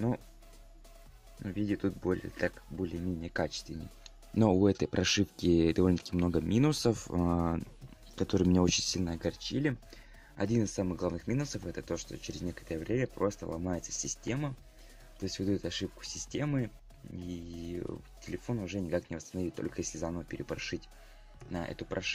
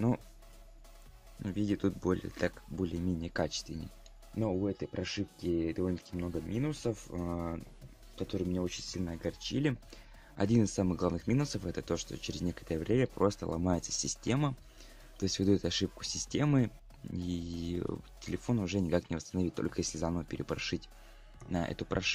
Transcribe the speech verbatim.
Ну, видео тут более так, более-менее качественнее. Но у этой прошивки довольно-таки много минусов, которые меня очень сильно огорчили. Один из самых главных минусов — это то, что через некоторое время просто ломается система. То есть выдает ошибку системы, и телефон уже никак не восстановить, только если заново перепрошить на эту прошивку.